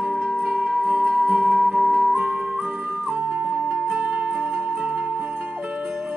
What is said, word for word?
(no speech)